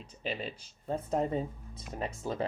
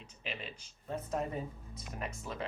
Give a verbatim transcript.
image. Let's dive into the next libretto.